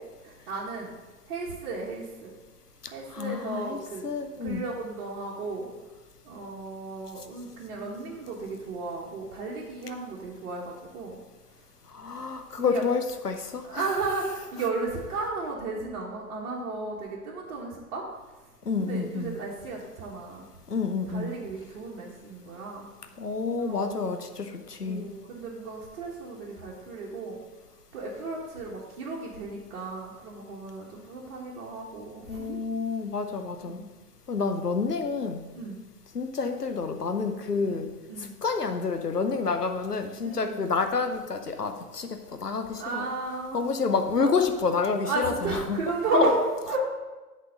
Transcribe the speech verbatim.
나는 헬스에 헬스. 헬스에서 아, 헬스. 그 근력 운동하고 어 그냥 런닝도 되게 좋아하고 달리기 하는 거 되게 좋아해가지고. 아, 그걸 좋아할 수가 있어? 이게 원래 습관으로 되진 않아서 되게 뜨문뜨문 습관? 응, 근데 요새 응. 날씨가 좋잖아. 응, 응, 달리기 좋은 날씨인 거야. 오 맞아, 진짜 좋지. 응, 근데 뭔가 스트레스도 되게 잘 풀리고 또 애플워치로 막 기록이 되니까 그런 거 보면 좀 뿌듯하기도 하고. 오 맞아 맞아. 난 런닝은 응. 진짜 힘들더라. 나는 그 습관이 안 들어져. 런닝 나가면은 진짜 그 나가기까지 아 미치겠다. 나가기 싫어. 아... 너무 싫어. 막 울고 싶어. 나가기 싫어서. 아, 그런 거.